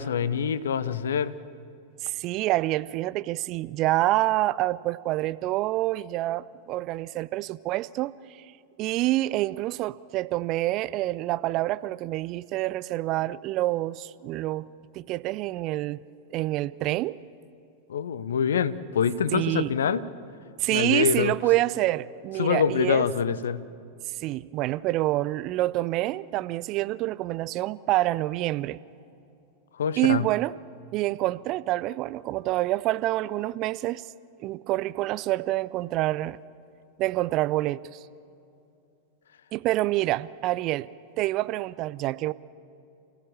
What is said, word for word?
¿Vas a venir? ¿Qué vas a hacer? Sí, Ariel, fíjate que sí, ya ah, pues cuadré todo y ya organicé el presupuesto y, e incluso te tomé eh, la palabra con lo que me dijiste de reservar los, los tiquetes en el, en el tren. Oh, muy bien. ¿Pudiste entonces al Sí, final? Me sí, sí lo pude alegro. hacer. Súper Mira, y complicado es, suele ser. sí, bueno, pero lo tomé también siguiendo tu recomendación para noviembre. Y Joya. bueno, y encontré, tal vez, bueno, como todavía faltan algunos meses, corrí con la suerte de encontrar, de encontrar boletos. Y pero mira, Ariel, te iba a preguntar, ya que